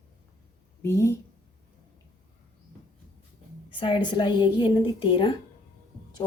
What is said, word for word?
ਵੀਹ, ਸਾਈਡ ਸਿਲਾਈ ਹੈਗੀ ਇਹਨਾਂ ਦੀ ਤੇਰਾਂ,